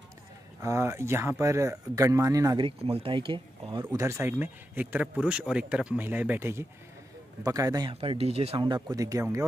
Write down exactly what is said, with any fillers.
यहाँ पर गणमान्य नागरिक मुल्ताई के, और उधर साइड में एक तरफ पुरुष और एक तरफ महिलाएं बैठेगी। बाकायदा यहाँ पर डीजे साउंड आपको दिख गया होंगे।